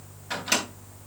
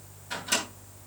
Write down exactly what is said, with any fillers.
(no speech)